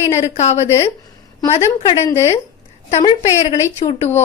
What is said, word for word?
மதம் கடந்து தமிழ் பெயர்களை சூட்டுவோம்.